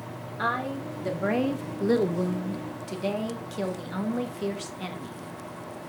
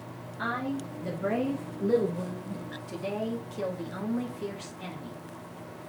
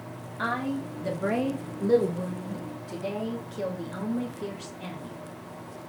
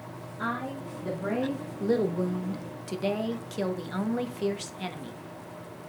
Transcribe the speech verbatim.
I, the brave little wound, today kill the only fierce enemy.